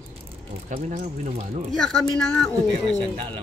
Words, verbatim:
Oh, kami na nga binuman. Yeah, kami na nga. Oo.